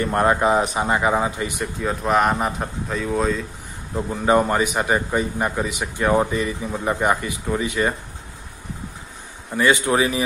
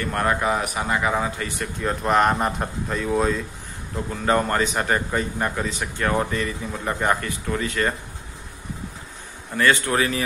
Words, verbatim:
મારા કા સાના કારણે થઈ શક્યું અથવા આ ના થયું હોય તો ગુંડાઓ મારી સાથે કંઈ ના કરી શક્યા હોત એ રીતની મતલબ કે આખી સ્ટોરી છે અને એ સ્ટોરીની